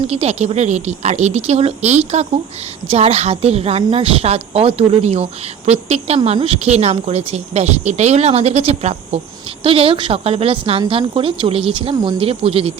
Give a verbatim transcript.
কিন্তু একেবারে রেডি। আর এদিকে হলো এই কাকু যার হাতের রান্নার স্বাদ অতুলনীয়, প্রত্যেকটা মানুষ খেয়ে নাম করেছে। ব্যাস এটাই হলো আমাদের কাছে প্রাপ্য। তো যাই হোক, সকালবেলা স্নান ধান করে চলে গিয়েছিলাম মন্দিরে পুজো দিতে।